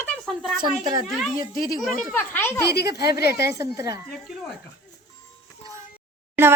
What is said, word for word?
संतरा दीदी दीदी बहुत दीदी के फेवरेट है संतरा। एक किलो है का